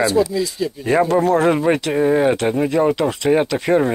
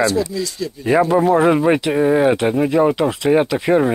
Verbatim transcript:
исходные степени. Я бы, может быть, это, но дело в том, что я-то фермер.